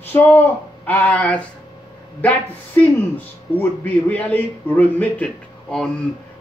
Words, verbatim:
so as that sins would be really remitted on